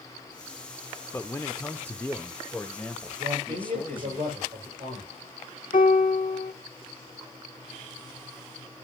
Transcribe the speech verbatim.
But when it comes to dealing, for example... Yeah, Indian is a rudder of the arm.